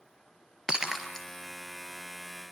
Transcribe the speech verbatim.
(no speech)